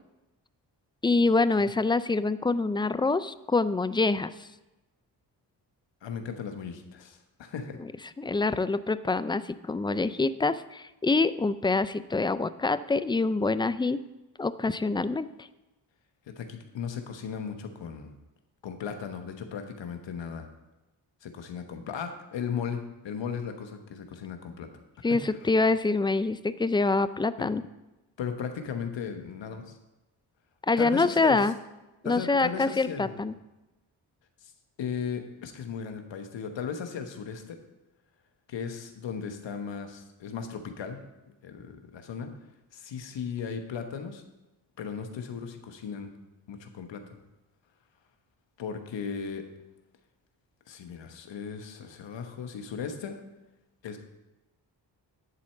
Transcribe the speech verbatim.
Y bueno, esas las sirven con un arroz con mollejas. Ah, me encantan las mollejitas. Eso, el arroz lo preparan así con mollejitas y un pedacito de aguacate y un buen ají ocasionalmente. Fíjate, aquí no se cocina mucho con, con plátano, de hecho prácticamente nada se cocina con plátano. Ah, el mole, el mole es la cosa que se cocina con plátano. Y eso te iba a decir, me dijiste que llevaba plátano. Pero prácticamente nada más. Allá Tal vez no se da, ustedes, o no se sea, tal da vez casi el hacia el, plátano. eh, es que es muy grande el país, te digo, tal vez hacia el sureste, que es donde está más, es más tropical el- la zona, sí, sí hay plátanos, pero no estoy seguro si cocinan mucho con plátano. Porque, si miras, es hacia abajo, si sureste, es